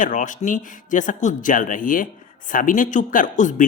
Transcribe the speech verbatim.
रोशनी जैसा कुछ जल रही है। सभी ने चुपकर उस